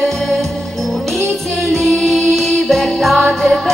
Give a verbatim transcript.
Uniți în libertate.